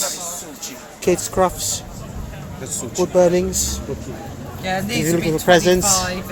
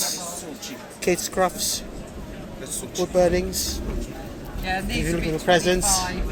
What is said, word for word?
Kids crafts, wood burnings. Yeah, if you're looking for presents,